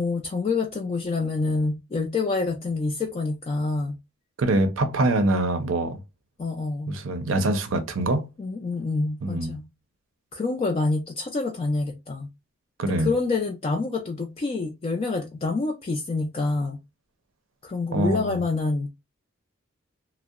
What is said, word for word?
뭐 정글 같은 곳이라면은 열대 과일 같은 게 있을 거니까. 그래, 파파야나 뭐 어, 어. 무슨 야자수 같은 거? 음, 음, 음, 맞아. 음, 그런 걸 많이 또 찾으러 다녀야겠다. 근데 그래. 그런 데는 나무가 또 높이, 열매가 나무 높이 있으니까 그런 거 올라갈 어, 만한